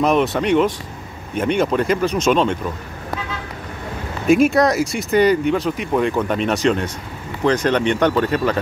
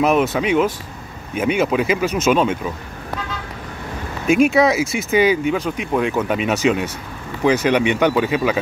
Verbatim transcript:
Amados amigos y amigas, por ejemplo, es un sonómetro. En Ica existen diversos tipos de contaminaciones. Puede ser ambiental, por ejemplo, la